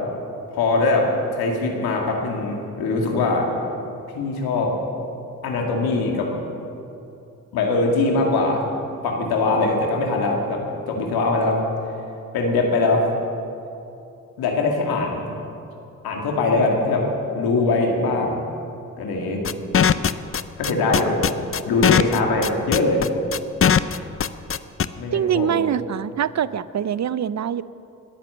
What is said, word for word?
พอได้แบบใช้ชีวิตมาแป๊บหนึ่งรู้สึกว่าพี่ชอบ Anatomy กับ Biology มากกว่าฝั่งวิศวะเลยแต่ก็ไม่ทันแล้วแบบจบวิศวะมาแล้วเป็นเด็บไปแล้วแต่ก็ได้แค่อ่านอ่านทั่วไปแล้วกันที่แบบรู้ไว้บ้างก็เลยก็เสียดายดูที่ช้าไปเยอะเลยจริงๆไม่นะคะถ้าเกิดอยากไปเรียนก็ยังเรียนได้อยู่